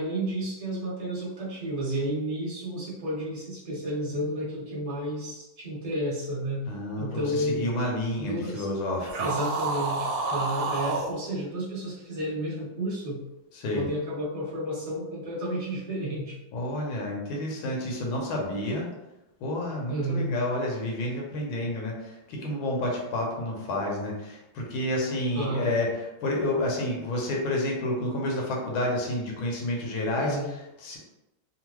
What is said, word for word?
Além disso, tem as matérias optativas, e aí nisso você pode ir se especializando naquilo que mais te interessa, né. Ah, para você Então, seguir uma linha de duas filosófica. exatamente. Então, eh, ou seja, duas pessoas que fizerem o mesmo curso, Sei. podem acabar com uma formação completamente diferente. Olha, interessante, isso eu não sabia. Porra, muito Uhum. legal, olha, vivendo e aprendendo, né. O que que um bom bate-papo não faz, né. Porque, assim, Aham. eh, por eu assim, você, por exemplo, no começo da faculdade, assim, de conhecimentos gerais, Uhum.